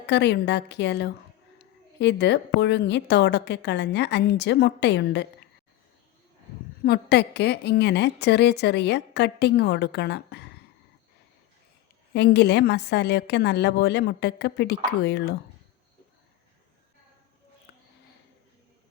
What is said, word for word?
കറി ഉണ്ടാക്കിയാലോ? ഇത് പുഴുങ്ങി തോടൊക്കെ കളഞ്ഞ അഞ്ച് മുട്ടയുണ്ട്. മുട്ടയ്ക്ക് ഇങ്ങനെ ചെറിയ ചെറിയ കട്ടിങ് കൊടുക്കണം, എങ്കിലേ മസാലയൊക്കെ നല്ലപോലെ മുട്ടയ്ക്ക് പിടിക്കുകയുള്ളൂ.